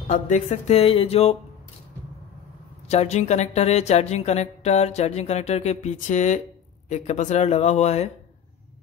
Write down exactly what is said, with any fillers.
अब देख सकते हैं ये जो चार्जिंग कनेक्टर है, चार्जिंग कनेक्टर चार्जिंग कनेक्टर के पीछे एक कैपेसिटर लगा हुआ है।